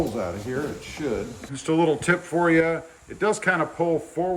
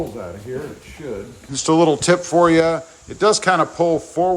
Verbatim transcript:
Out of here, it should. Just a little tip for you. It does kind of pull forward.